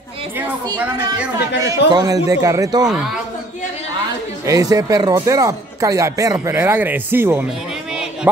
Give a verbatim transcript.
Con el de carretón. Ese perrote era calidad de perro, pero era agresivo.